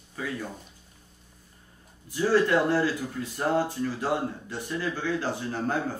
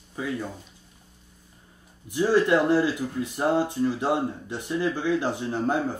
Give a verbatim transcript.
Prions. Dieu éternel et tout-puissant, tu nous donnes de célébrer dans une même